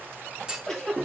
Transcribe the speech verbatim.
(no speech)